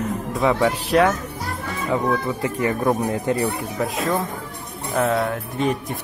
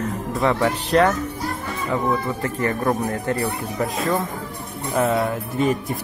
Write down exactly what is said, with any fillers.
два борща, вот, вот такие огромные тарелки с борщом, две тефтели.